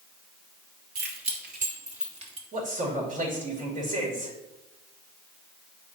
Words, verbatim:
What sort of a place do you think this is?